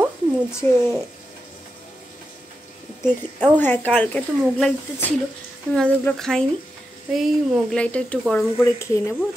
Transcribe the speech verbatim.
মুছে দেখি। ও হ্যাঁ, কালকে তো মোগলাইতে ছিল, আমি অতগুলো খাইনি। এই মোগলাইটা একটু গরম করে খেয়ে নেব।